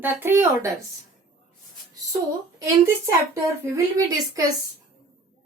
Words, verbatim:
the three orders. So in this chapter we will be discuss